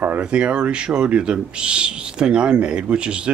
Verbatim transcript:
All right, I think I already showed you the thing I made, which is this.